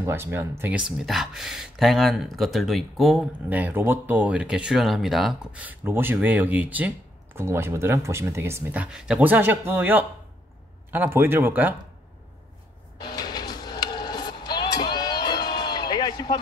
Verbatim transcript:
참고하시면 되겠습니다. 다양한 것들도 있고, 네, 로봇도 이렇게 출연을 합니다. 로봇이 왜 여기 있지? 궁금하신 분들은 보시면 되겠습니다. 자, 고생하셨고요. 하나 보여드려 볼까요? 에이아이 심판